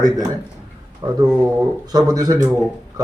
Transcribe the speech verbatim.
ಮಾಡಿದ್ದೇನೆ. ಅದು ಸ್ವಲ್ಪ ದಿವಸ ನೀವು